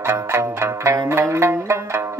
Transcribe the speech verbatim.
Come on.